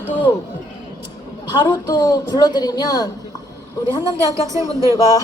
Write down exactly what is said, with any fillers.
또 바로 또 불러드리면 우리 한남대학교 학생분들과